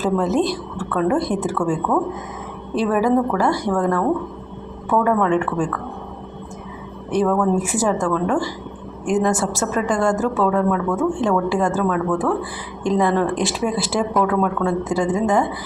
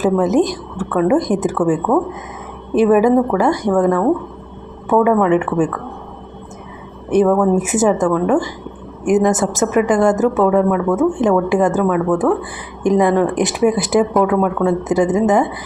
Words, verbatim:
ಫ್ಲೇಮಲ್ಲಿ ಹುರ್ಕೊಂಡು ಎತ್ತಿಟ್ಕೋಬೇಕು. ಇವೆರಡನ್ನೂ ಕೂಡ ಇವಾಗ ನಾವು ಪೌಡರ್ ಮಾಡಿಟ್ಕೋಬೇಕು. ಇವಾಗ ಒಂದು ಮಿಕ್ಸಿ ಜಾರ್ ತೊಗೊಂಡು ಇದನ್ನು ಸಪ್ ಸಪ್ರೇಟಾಗಾದರೂ ಪೌಡರ್ ಮಾಡ್ಬೋದು, ಇಲ್ಲ ಒಟ್ಟಿಗಾದರೂ ಮಾಡ್ಬೋದು. ಇಲ್ಲಿ ನಾನು ಎಷ್ಟು ಬೇಕಷ್ಟೇ ಪೌಡ್ರ್ ಮಾಡ್ಕೊಳಂತಿರೋದ್ರಿಂದ